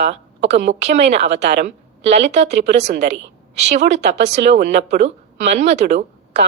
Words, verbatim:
ఒక ముఖ్యమైన అవతారం లలితా త్రిపుర సుందరి. శివుడు తపస్సులో ఉన్నప్పుడు మన్మథుడు